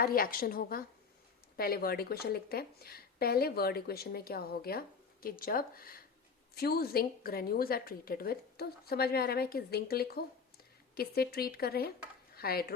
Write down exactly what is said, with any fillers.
Reaction होगा। पहले word equation लिखते हैं। पहले वर्ड इक्वेशन में क्या हो गया कि जब few zinc granules are treated with, तो समझ में आ रहा है कि जिंक लिखो, किससे ट्रीट कर रहे हैं, हाइड्रो